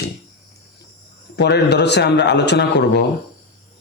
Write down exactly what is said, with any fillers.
পরের দরসে আমরা আলোচনা করব